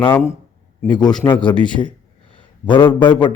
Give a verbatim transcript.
નામની ઘોષણા કરી છે. ભરતભાઈ પટેલ